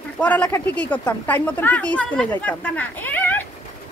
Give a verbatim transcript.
পড়ালেখা ঠিকই করতাম, টাইম মতন ঠিকই স্কুলে যাইতাম।